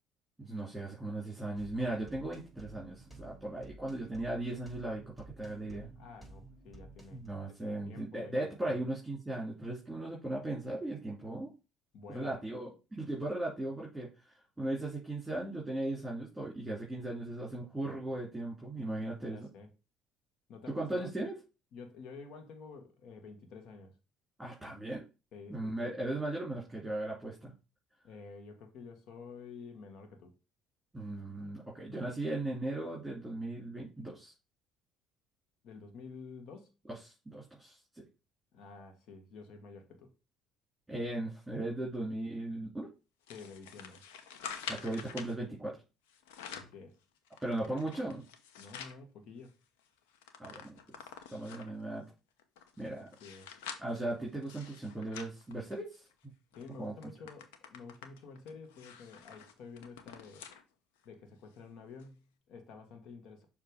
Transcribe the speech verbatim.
No sé, hace como unos diez años. Mira, yo tengo veintitrés años. O sea, por ahí cuando yo tenía diez años la vi, para que te hagas la idea. Ah, no, pues sí, ya tiene, No ya sé, tiene de, tiempo. de por ahí unos quince años. Pero es que uno se pone a pensar y el tiempo es Vuela. relativo. El tiempo es relativo porque uno dice hace quince años, yo tenía diez años todo, y que hace quince años es hace un jurgo de tiempo. Imagínate Ya eso. sé. ¿No te ha ¿Tú cuántos años pasado? tienes? Yo, yo igual tengo eh, veintitrés años. Ah, también. Sí, sí, Mm, sí. ¿Eres mayor o menor que yo? A ver, apuesta. Eh, yo creo que yo soy menor que tú. Mm, ok, yo nací en enero del dos mil veintidós. ¿Del dos mil dos? Dos, dos, dos, sí. Ah, sí, yo soy mayor que tú. En, eres del dos mil uno. Sí, de diciembre. La que ahorita cumples veinticuatro. Así es. Pero no por mucho. No, no, poquillo. Ah, bueno, pues, estamos de la misma edad. Mira, Así es. ah, o sea, ¿a ti te gustan tus tiempos libres ver series? Sí, ¿O me cómo gusta mucho, funciona? me gusta mucho ver series. Fíjate que ahí estoy viendo esta de, de que secuestran un avión. Está bastante interesa-